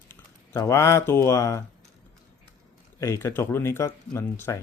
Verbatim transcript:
แต่ว่าตัวไอ้กระจกรุ่นนี้ก็มันใส่